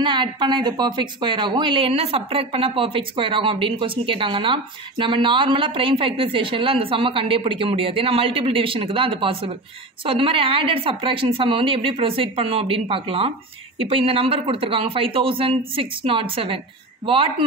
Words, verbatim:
என்ன ஆட் பண்ணால் இது பர்ஃபெக்ட் ஸ்கொயர் ஆகும், இல்லை என்ன சப்ட்ராக்ட் பண்ணால் பர்ஃபெக்ட் ஸ்கொயர் ஆகும் அப்படின்னு கொஸ்டின் கேட்டாங்கன்னா நம்ம நார்மலாக ப்ரைம் ஃபேக்டரைசேஷனில் அந்த சம்மை கண்டே பிடிக்க முடியாது. ஏன்னா மல்டிபிள் டிவிஷனுக்கு தான் அது பாசிபிள். ஸோ அது மாதிரி ஆடட் சப்ட்ராக்ஷன் சம்மை வந்து எப்படி ப்ரொசீட் பண்ணணும் அப்படின்னு பார்க்கலாம். இப்போ இந்த நம்பர் கொடுத்துருக்காங்க five thousand six not seven. What